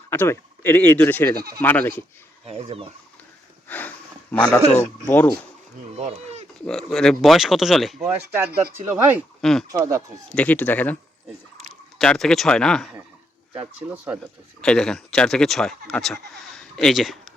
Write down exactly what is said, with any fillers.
আচ্ছা ভাই এই দূরে ছেড়ে দেন, মাটা দেখি। হ্যাঁ এই যে মা, মাটা তো বড়। হুম বড়। বয়স কত চলে? বয়স চার দাঁত ছিল ভাই, হুম ছয় দাঁত হয়েছে। দেখি একটু দেখে দেন। এই যে চার থেকে ছয় না? হ্যাঁ হ্যাঁ চার ছিল ছয় দাঁত হয়েছে। এই দেখেন চার থেকে ছয়। আচ্ছা এই যে